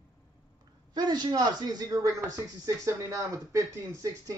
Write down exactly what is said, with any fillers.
Finishing off C N C Group break number sixty-six seventy-nine with the fifteen sixteen